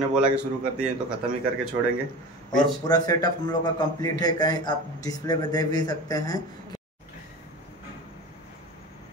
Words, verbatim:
ने बोला कि शुरू कर दिए तो ख़त्म ही करके छोड़ेंगे। और पूरा सेटअप हम लोग का कंप्लीट है, कहीं आप डिस्प्ले पे देख भी सकते हैं।